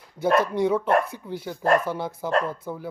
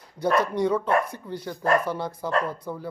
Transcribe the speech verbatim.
ज्याच्यात न्यूरोटॉक्सिक विष येते, असा नाग साप वाचवल्या